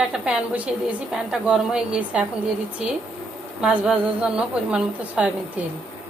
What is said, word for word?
একটা প্যান বসিয়ে দিয়েছি, প্যানটা গরম হয়ে গিয়েছে। এখন দিয়ে দিচ্ছি মাছ ভাজার জন্য পরিমাণ মতো সয়াবিন তেল।